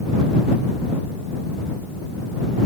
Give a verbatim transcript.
(no speech)